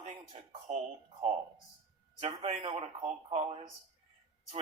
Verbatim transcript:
To cold calls. Does everybody know what a cold call is?